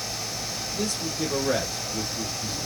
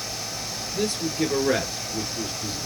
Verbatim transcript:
This would give a rest, which was